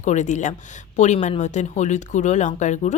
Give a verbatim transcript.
করে দিলাম। পরিমাণ মতন হলুদ গুঁড়ো, লঙ্কার গুঁড়ো